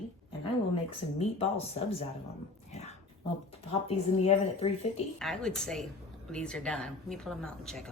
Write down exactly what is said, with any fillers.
and I will make some meatball subs out of them. Yeah, I'll pop these in the oven at three fifty. I would say these are done. Let me pull them out and check them.